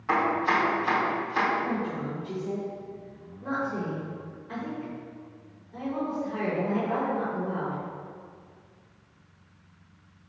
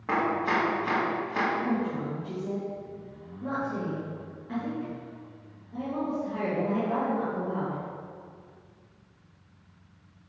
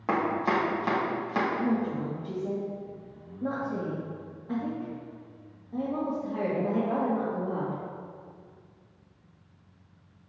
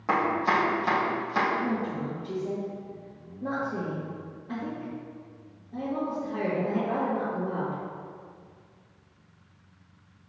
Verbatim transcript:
Not drunk, she said. Not sane. I think I am almost tired and I'd rather not go out.